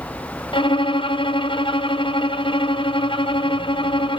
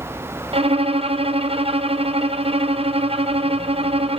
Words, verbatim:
(no speech)